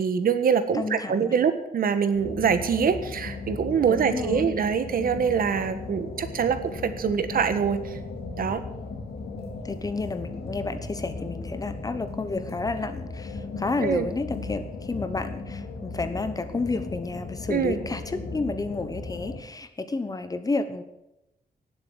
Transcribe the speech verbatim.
Thì đương nhiên là cũng Căng phải có thẳng. những cái lúc mà mình giải trí ấy, mình cũng muốn giải Đúng trí ấy, rồi. đấy, thế cho nên là, ừm, chắc chắn là cũng phải dùng điện thoại rồi. Đó. Thế tuy nhiên là mình nghe bạn chia sẻ thì mình thấy là áp lực công việc khá là nặng, khá là lớn Ừm. ấy, đặc kiểu khi mà bạn phải mang cả công việc về nhà và xử lý Ừm. cả trước khi mà đi ngủ như thế. Thế thì ngoài cái việc